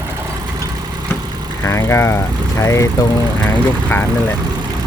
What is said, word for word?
หางก็ใช้ตรงหางยกฐานนั่นแหละ